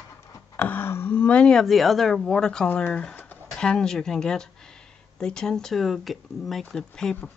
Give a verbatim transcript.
uh, many of the other watercolor pens you can get, they tend to get, make the paper